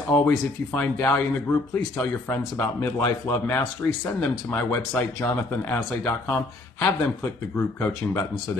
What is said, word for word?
Always, if you find value in the group, please tell your friends about Midlife Love Mastery. Send them to my website, jonathan aslay dot com. Have them click the group coaching button so they